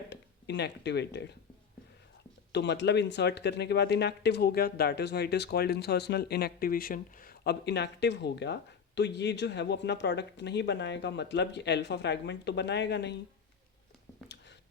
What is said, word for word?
Inactivated, तो मतलब insert करने के बाद इनएक्टिव हो गया, that is why it is called insertional inactivation. अब इनएक्टिव हो गया तो ये जो है वो अपना प्रोडक्ट नहीं बनाएगा, मतलब ये अल्फा फ्रैगमेंट तो बनाएगा नहीं।